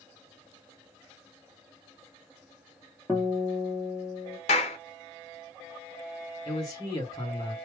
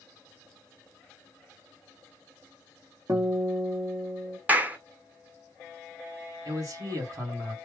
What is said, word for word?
It was he, if I'm not